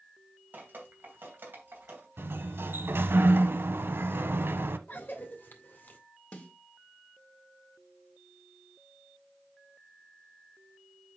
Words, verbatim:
(no speech)